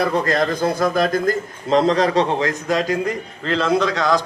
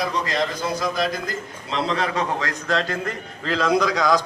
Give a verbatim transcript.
ఒక యాభై సంవత్సరాలు దాటింది, మా అమ్మగారికి ఒక వయసు దాటింది. వీళ్ళందరికీ